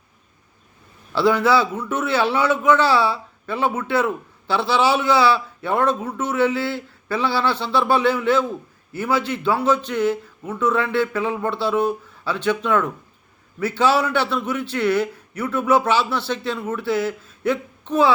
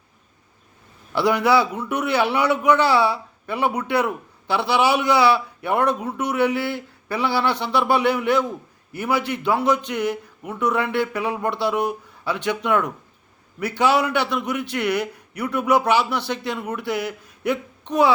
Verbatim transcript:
అర్థమైందా? గుంటూరు ఎల్నాళ్ళకు కూడా పిల్ల పుట్టారు. తరతరాలుగా ఎవడో గుంటూరు వెళ్ళి పిల్లకన్నా సందర్భాలు ఏమి లేవు. ఈ మధ్య దొంగ వచ్చి గుంటూరు రండి పిల్లలు పుడతారు అని చెప్తున్నాడు. మీకు కావాలంటే అతని గురించి యూట్యూబ్లో ప్రార్థనా శక్తి అని కొడితే ఎక్కువ